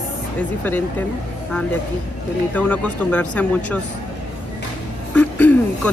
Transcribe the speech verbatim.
es diferente, ¿no? Al de aquí. Que necesita uno acostumbrarse a muchos